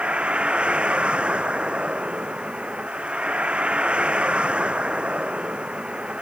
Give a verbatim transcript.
(no speech)